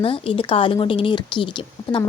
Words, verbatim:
ഇതിൻ്റെ കാലും കൊണ്ട് ഇങ്ങനെ ഇറുക്കിയിരിക്കും. അപ്പോൾ നമ്മൾ